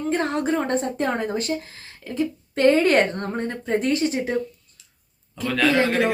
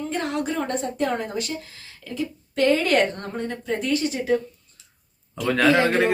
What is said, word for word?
ഭയങ്കര ആഗ്രഹമുണ്ട് സത്യമാണെന്ന്. പക്ഷെ എനിക്ക് പേടിയായിരുന്നു, നമ്മളിങ്ങനെ പ്രതീക്ഷിച്ചിട്ട്